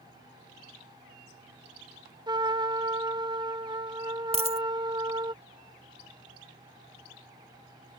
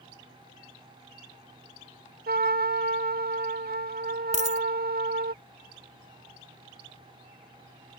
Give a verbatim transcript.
(no speech)